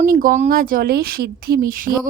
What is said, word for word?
উনি গঙ্গা জলে সিদ্ধি মিশিয়ে